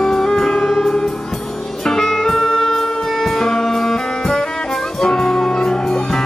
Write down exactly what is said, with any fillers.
(no speech)